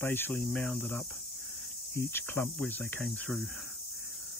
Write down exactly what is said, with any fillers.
basically mounded up each clump as they came through.